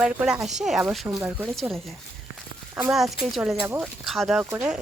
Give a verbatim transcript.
সোমবার করে আসে আবার সোমবার করে চলে যায়। আমরা আজকেই চলে যাব, খাওয়া দাওয়া করে